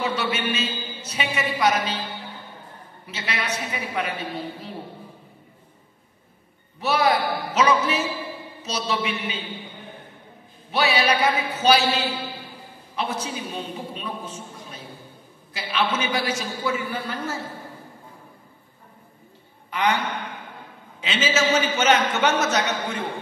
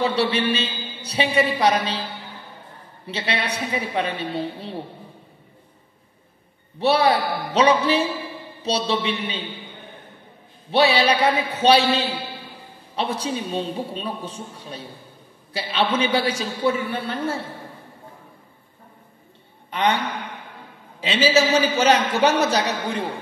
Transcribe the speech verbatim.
Cordobini, Senkari Parani, Ngakaya Senkari Parani Mungu. Boy Bologni, Podobini, Boy Elakani Kwaini, Abuchini Mungu Kuno Kusuk Klayo. Kay Abuni Bagay Chelpori Nanay. Ang Eme Damani Poran, Kabanga Jaga Guru.